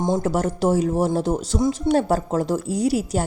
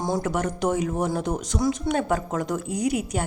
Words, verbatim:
amount ಬರುತ್ತೋ ಇಲ್ವೋ ಅನ್ನೋದು ಸುಮ್ಮ ಸುಮ್ಮನೆ ಬರ್ಕೊಳ್ಳೋದು ಈ ರೀತಿಯಾಗಿ